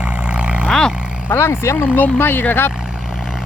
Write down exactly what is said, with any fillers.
อ้าวพลังเสียงหนุ่มๆมาอีกแล้วครับ